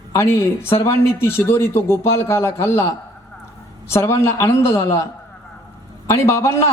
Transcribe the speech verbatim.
आणि सर्वांनी ती शिदोरी तो गोपाल काला खाल्ला, सर्वांना आनंद झाला आणि बाबांना